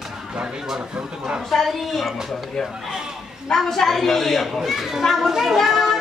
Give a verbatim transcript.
Vamos, Adri. Vamos, Adrián. Vamos, Adri. Vamos, venga.